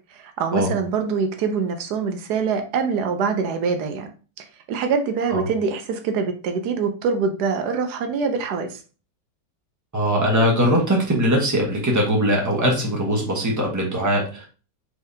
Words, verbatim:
أو آه، مثلًا برضه يكتبوا لنفسهم رسالة قبل أو بعد العبادة يعني. الحاجات دي بقى آه. بتدّي إحساس كده بالتجديد وبتربط بقى الروحانية بالحواس. آه، أنا جرّبت أكتب لنفسي قبل كده جملة أو أرسم رموز بسيطة قبل الدعاء،